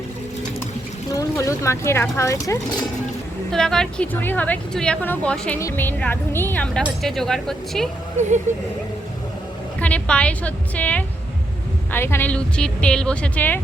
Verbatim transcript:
নুন হলুদ মাখিয়ে রাখা হয়েছে। তো এখন খিচুড়ি হবে, খিচুড়ি এখনো বসেনি, মেন রাঁধুনি আমরা হচ্ছে জোগাড় করছি। এখানে পায়েস হচ্ছে আর এখানে লুচির তেল বসেছে।